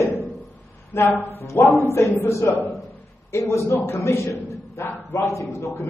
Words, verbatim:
Now, one thing for certain, it was not commissioned, that writing was not commissioned.